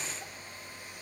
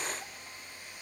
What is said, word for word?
(no speech)